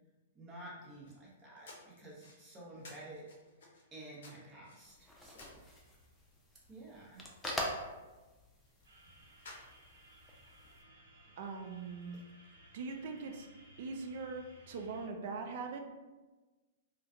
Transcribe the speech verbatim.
not themes like that because it's so embedded in my past. Yeah. Um, do you think it's easier to learn a bad habit